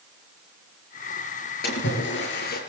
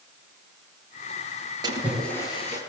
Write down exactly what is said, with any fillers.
(no speech)